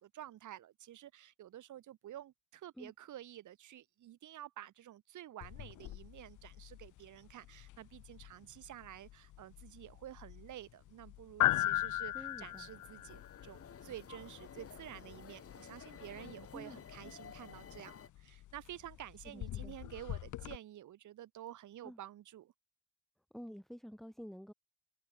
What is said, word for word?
的状态了。其实有的时候就不用特别嗯。刻意地去一定要把这种最完美的一面展示给别人看，那毕竟长期下来，呃，自己也会很累的。那不如其实是嗯。展示自己这种最真实、最自然的一面，我相信别人也会很嗯。开心看到这样的。那非常感谢你今是的是的。天给我的建议，我觉得都很有嗯。帮助。嗯，也非常高兴能够